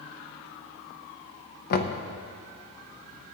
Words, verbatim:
(no speech)